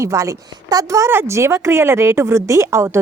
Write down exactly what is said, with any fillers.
ఇవ్వాలి. తద్వారా జీవక్రియల రేటు వృద్ధి అవుతుంది.